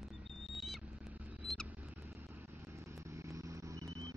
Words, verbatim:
(no speech)